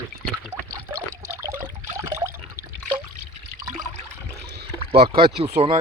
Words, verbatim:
Bak kaç yıl sonra